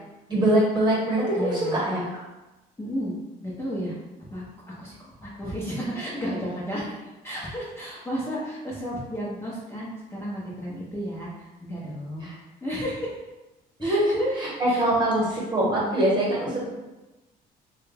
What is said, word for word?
dibelek-belek, berarti kamu suka ya? Hmm, nggak tahu ya. Apa aku psikopat Novisa? Gak ada. Masa self diagnose kan sekarang lagi tren itu ya? Enggak dong. Eh kalau kamu psikopat biasanya kamu